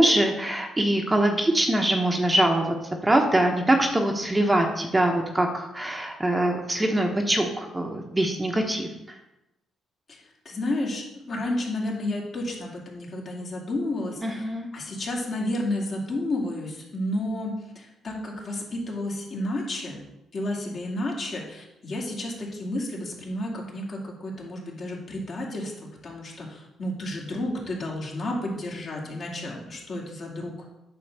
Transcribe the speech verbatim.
же и экологично же можно жаловаться, правда? Не так, что вот сливать тебя вот как э, в сливной бачок э, весь негатив. Ты знаешь, раньше, наверное, я точно об этом никогда не задумывалась, Мгм. а сейчас, наверное, задумываюсь, но так как воспитывалась иначе, вела себя иначе, я сейчас такие мысли воспринимаю как некое какое-то, может быть, даже предательство, потому что, ну, ты же друг, ты должна поддержать, иначе что это за друг?